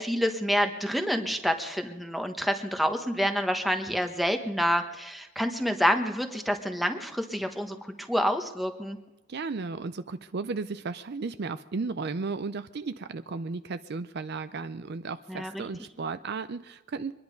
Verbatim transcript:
vieles mehr drinnen stattfinden und Treffen draußen wären dann wahrscheinlich eher seltener. Kannst du mir sagen, wie wird sich das denn langfristig auf unsere Kultur auswirken? Gerne. Unsere Kultur würde sich wahrscheinlich mehr auf Innenräume und auch digitale Kommunikation verlagern. Und auch Ja, Feste und richtig. Sportarten könnten